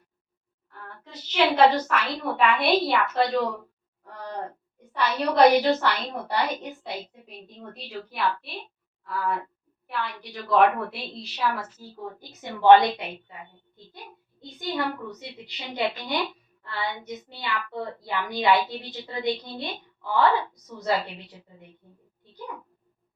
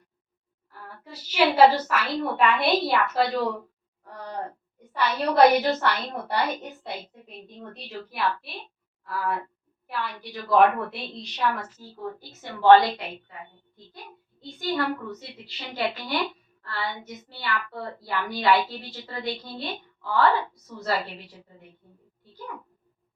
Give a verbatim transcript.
Christian का जो sign होता है, ये आपका जो ईसाइयों का ये जो साइन होता है, इस टाइप से पेंटिंग होती है, जो कि आपके आ, क्या इनके जो गॉड होते हैं ईशा मसीह को एक सिंबॉलिक टाइप का है, ठीक है। इसे हम क्रूसिफिक्शन कहते हैं, जिसमें आप यामिनी राय के भी चित्र देखेंगे और सूजा के भी चित्र देखेंगे, ठीक है।